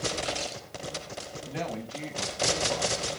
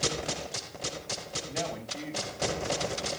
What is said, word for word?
Now we fuse.